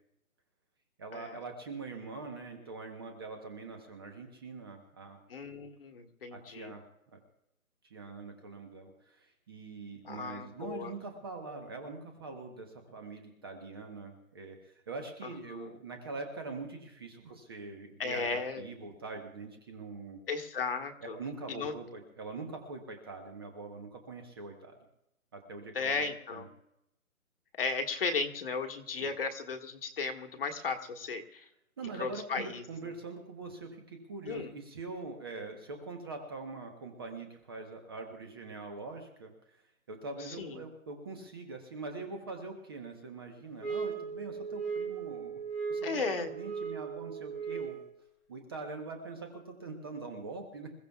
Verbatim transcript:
Ela, é. ela tinha uma irmã, né? Então a irmã dela também nasceu na Argentina. A, hum, a tia, a tia Ana, que eu lembro dela. E, ah, mas não, eles nunca falaram, ela nunca falou dessa família italiana. É, eu acho que eu, naquela época era muito difícil você ir é... e voltar, evidente que não. Exato. Ela nunca voltou, não... pra, ela nunca foi para a Itália, minha avó ela nunca conheceu a Itália. Até o dia que É, ela... então. É, é diferente, né? Hoje em dia, graças a Deus, a gente tem, é muito mais fácil você não, ir para outros países. Conversando com você, eu fiquei curioso. Hum. E se eu, é, se eu contratar uma companhia que faz a árvore genealógica, eu talvez eu, eu, eu consiga, assim, mas aí eu vou fazer o quê, né? Você imagina? Não, tudo bem, eu sou teu primo, eu sou é. teu descendente, minha avó, não sei o quê. O, o italiano vai pensar que eu estou tentando dar um golpe, né?